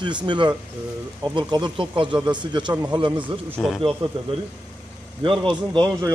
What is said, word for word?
İsmiyle e, Abdülkadir Topkapı Caddesi geçen mahallemizdir. Üç katlı afet evleri. Diğer gazın daha önce